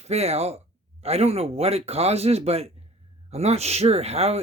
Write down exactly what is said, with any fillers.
fail. I don't know what it causes, but I'm not sure how